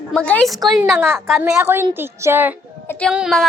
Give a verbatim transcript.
Mag-high school na nga kami, ako yung teacher. Ito yung mga